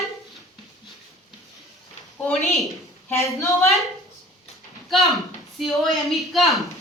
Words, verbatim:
कोणी? has no one come. C O M E come.